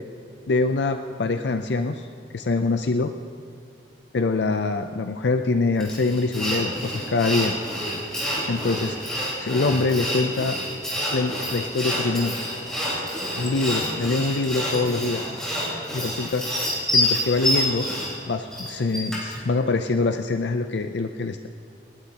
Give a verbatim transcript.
de una pareja de ancianos que están en un asilo, pero la, la mujer tiene Alzheimer y se olvida de las cosas cada día. Entonces el hombre le cuenta la, la historia que tiene un libro, le lee un libro todos los días. Y resulta que mientras que va leyendo, va, se, van apareciendo las escenas de lo que, de lo que él está.